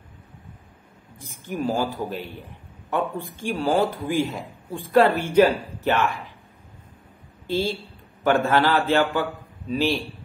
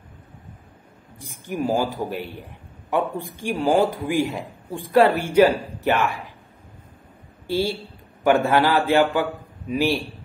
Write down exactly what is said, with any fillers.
जिसकी मौत हो गई है और उसकी मौत हुई है, उसका रीजन क्या है? एक प्रधानाध्यापक ने